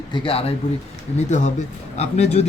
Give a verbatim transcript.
থেকে আড়াই ভরি নিতে হবে। আপনি যদি